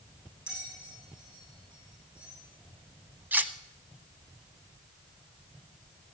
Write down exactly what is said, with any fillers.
(no speech)